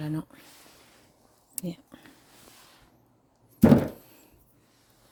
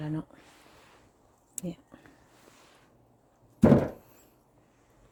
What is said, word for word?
เนาะเนี่ย